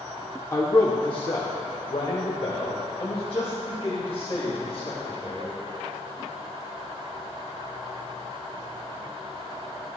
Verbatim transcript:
I rung the cell, rang the bell, and was just beginning to say to the secretary,